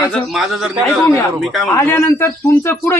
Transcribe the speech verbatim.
माझं जर आल्यानंतर तुमचं पुढे